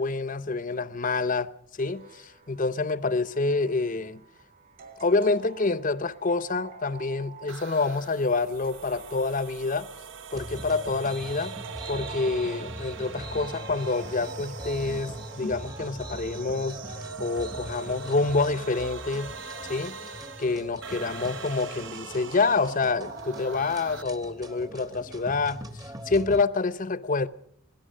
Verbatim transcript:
buenas, se ven en las malas, ¿sí? Entonces me parece, eh, obviamente que entre otras cosas, también eso no vamos a llevarlo para toda la vida. ¿Por qué para toda la vida? Porque, entre otras cosas, cuando ya tú estés, digamos que nos separemos o cojamos rumbos diferentes, ¿sí? Que nos queramos como quien dice, ya, o sea, tú te vas o yo me voy para otra ciudad, siempre va a estar ese recuerdo.